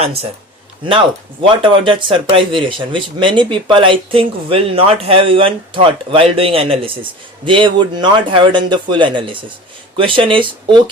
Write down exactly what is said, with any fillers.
answer. Now what about that surprise variation, which many people I think will not have even thought while doing analysis. They would not have done the full analysis. Question is, okay,